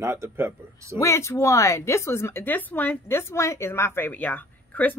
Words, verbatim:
not the pepper. So which one? This was this one. This one is my favorite, y'all. Christmas.